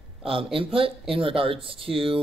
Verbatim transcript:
um, input in regards to